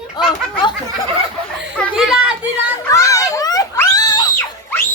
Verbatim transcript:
Oh, oh. Dila, dila.